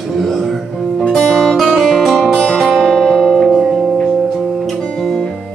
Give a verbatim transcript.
together.